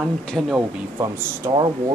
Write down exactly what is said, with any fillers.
Kenobi from Star Wars.